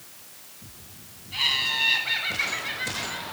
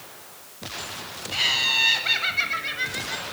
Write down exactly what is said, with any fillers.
(no speech)